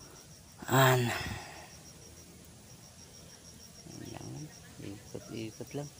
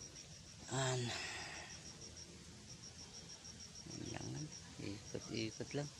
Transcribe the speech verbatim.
An. Ikot-ikot lang.